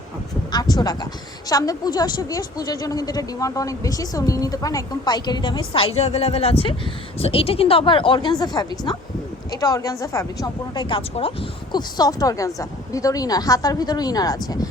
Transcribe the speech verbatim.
আটশো টাকা। সামনে পুজো আসছে বিয়ার্স, পুজোর জন্য কিন্তু এটা ডিমান্ড অনেক বেশি, সো নিয়ে নিতে পারেন একদম পাইকারি দামে, সাইজও অ্যাভেলেবেল আছে। সো এটা কিন্তু আবার অর্গানজা ফ্যাব্রিক্স না, এটা অর্গানজা ফ্যাব্রিক, সম্পূর্ণটাই কাজ করা, খুব সফট অর্গানজা, ভিতরে ইনার, হাতার ভিতরে ইনার আছে।